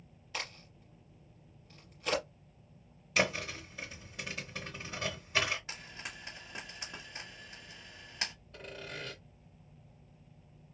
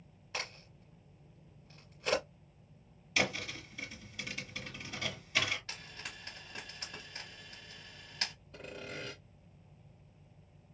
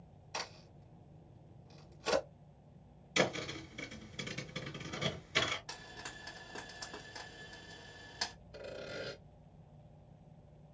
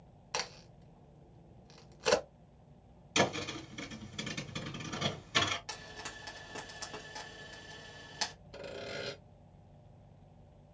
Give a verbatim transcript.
(no speech)